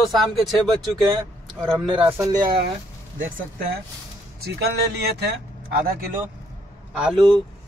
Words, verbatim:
तो शाम के छह बज चुके हैं और हमने राशन ले आया है। देख सकते हैं चिकन ले लिए थे आधा किलो, आलू,